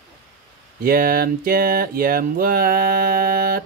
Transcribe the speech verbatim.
yam cha yam wa